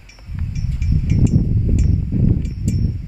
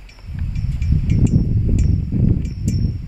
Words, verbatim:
(no speech)